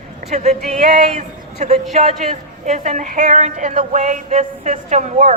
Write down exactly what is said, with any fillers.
to the D As, to the judges, is inherent in the way this system works.